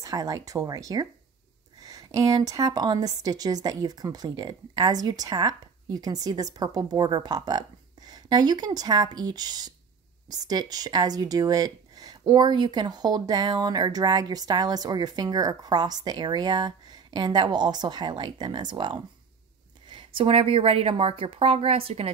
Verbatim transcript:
highlight tool right here and tap on the stitches that you've completed. As you tap, you can see this purple border pop up. Now you can tap each stitch as you do it, or you can hold down or drag your stylus or your finger across the area, and that will also highlight them as well. So whenever you're ready to mark your progress, you're going to